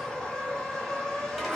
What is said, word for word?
(no speech)